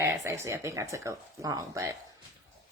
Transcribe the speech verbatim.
ass. Actually, I think I took a long, but